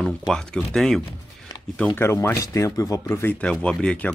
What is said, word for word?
num quarto que eu tenho, então eu quero mais tempo e eu vou aproveitar. Eu vou abrir aqui agora.